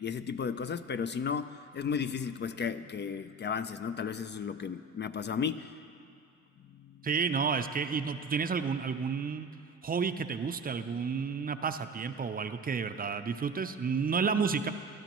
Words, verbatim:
y ese tipo de cosas, pero si no, es muy difícil pues que, que, que avances, ¿no? Tal vez eso es lo que me ha pasado a mí. Sí, no, es que, ¿y no, tú tienes algún, algún hobby que te guste, algún pasatiempo o algo que de verdad disfrutes? No es la música,